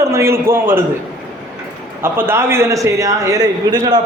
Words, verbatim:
இருந்தவங்களுக்கு கோபம் வருது. அப்போ தாவீது என்ன செய்யறான், ஏலே விடுங்கடா